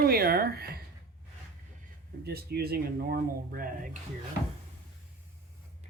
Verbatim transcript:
Here we are. I'm just using a normal rag here.